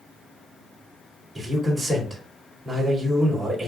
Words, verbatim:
If you consent, neither you nor